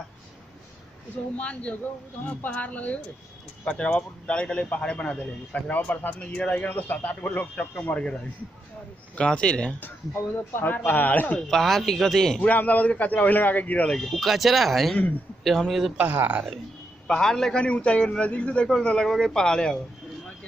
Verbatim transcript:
मान जो तो पहाड़ लगे कचरावा डाले डाले पहाड़े बना दे कचरावा बरसात में गिरा रहेगा तो सात आठ गो लोग चक्कर मार के रहे कथी रे पहाड़ पहाड़ की कथी पूरा अहमदाबाद के कचरा वही लगा के गिरा लगे वो कचरा है हम ये तो पहाड़ पहाड़ लेखा नहीं ऊंचाई नजदीक से देखो तो लगभग पहाड़ है।